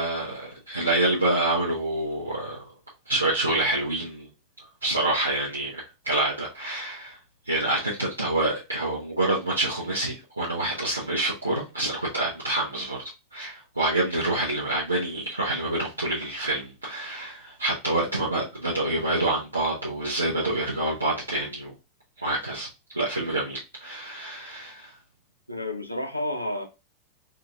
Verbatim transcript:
العيال بقى عملوا آه، شوية شغل حلوين بصراحة يعني كالعادة. يعني عارف انت انت هو هو مجرد ماتش خماسي، وانا واحد اصلا ماليش في الكورة، بس انا كنت قاعد متحمس برضه. وعجبني الروح اللي عجباني الروح اللي ما بينهم طول الفيلم. حتى وقت ما بق- بدأوا يبعدوا عن بعض، وازاي بدأوا يرجعوا لبعض تاني و- وهكذا. لا، فيلم جميل. آه، بصراحة